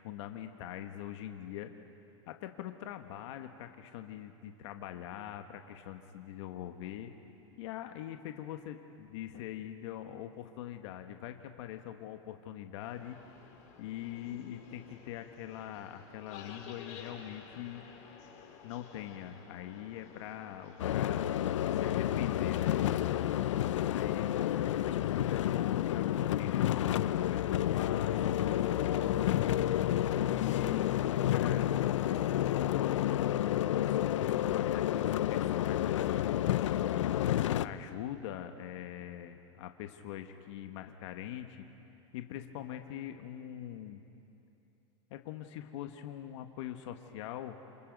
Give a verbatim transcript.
fundamentais hoje em dia, até para o trabalho, para a questão de, de trabalhar, para a questão de se desenvolver. E aí, feito você disse aí, de oportunidade, vai que apareça alguma oportunidade e, e tem que ter aquela, aquela língua e realmente não tenha. Aí é para o cara se arrepender, né? Pessoas que mais carentes e principalmente um é como se fosse um apoio social